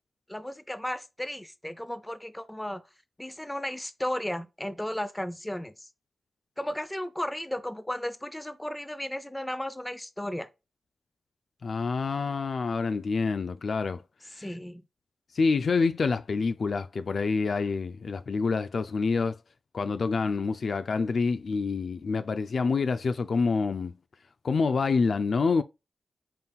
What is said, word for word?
la música más triste, como porque como dicen una historia en todas las canciones. Como casi un corrido, como cuando escuchas un corrido viene siendo nada más una historia. Ah, ahora entiendo, claro. Sí, Sí, yo he visto en las películas que por ahí hay, en las películas de Estados Unidos, cuando tocan música country y me parecía muy gracioso cómo, cómo bailan, ¿no?